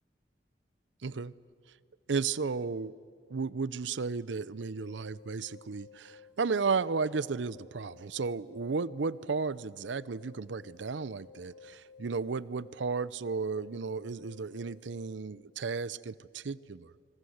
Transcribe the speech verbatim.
Okay. And so, would would you say that, I mean, your life basically, I mean, uh, well, I guess that is the problem. So, what what parts exactly, if you can break it down like that, you know, what what parts, or, you know, is is there anything, task in particular